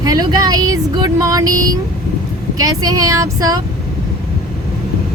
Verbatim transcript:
Hello guys, good morning. कैसे हैं आप सब?